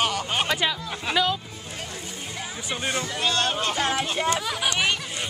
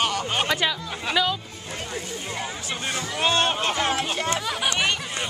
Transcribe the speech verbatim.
Watch out. Nope. Just a little. Oh.